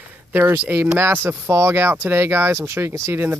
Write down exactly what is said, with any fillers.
There's a massive fog out today, guys. I'm sure you can see it in the